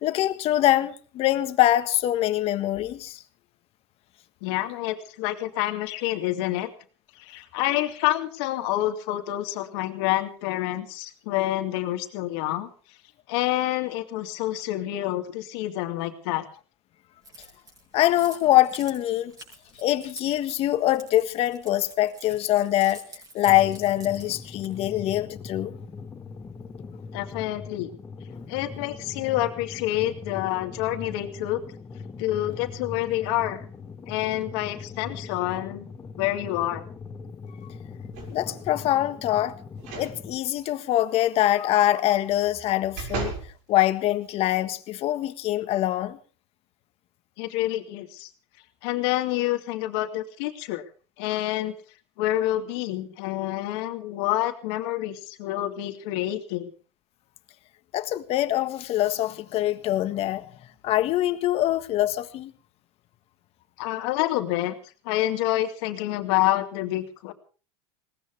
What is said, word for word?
Looking through them brings back so many memories. Yeah, it's like a time machine, isn't it? I found some old photos of my grandparents when they were still young, and it was so surreal to see them like that. I know what you mean. It gives you a different perspectives on their lives and the history they lived through. Definitely. It makes you appreciate the journey they took to get to where they are, and by extension, where you are. That's a profound thought. It's easy to forget that our elders had a full, vibrant lives before we came along. It really is. And then you think about the future and where we'll be and what memories we'll be creating. That's a bit of a philosophical turn there. Are you into a philosophy? Uh, a little bit. I enjoy thinking about the big